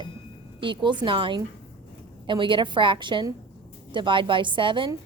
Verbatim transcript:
equals nine, and we get a fraction, divide by seven,